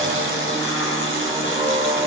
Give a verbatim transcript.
(no speech)